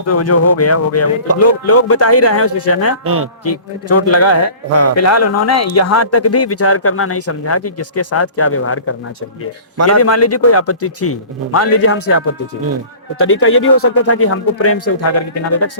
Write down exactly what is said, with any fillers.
तो जो हो गया हो गया वो तो लोग लोग बता ही रहे हैं उस विषय में कि चोट लगा है। हाँ। फिलहाल उन्होंने यहाँ तक भी विचार करना नहीं समझा कि किसके साथ क्या व्यवहार करना चाहिए। यदि मान लीजिए कोई आपत्ति थी, मान लीजिए हमसे आपत्ति थी, तो तरीका ये भी हो सकता था कि हमको प्रेम से उठा करके किनारे तक